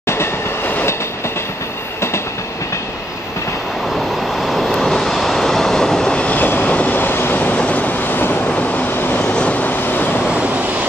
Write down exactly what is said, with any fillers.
(no speech)